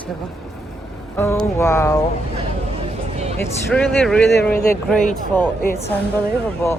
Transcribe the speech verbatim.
Oh wow, it's really really really grateful. It's unbelievable.